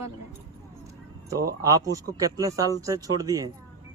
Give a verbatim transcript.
तो आप उसको कितने साल से छोड़ दिए?